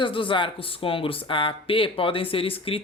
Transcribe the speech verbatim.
As dos arcos côngruos A a P podem ser escritas